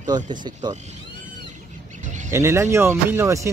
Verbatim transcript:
todo este sector. En el año mil novecientos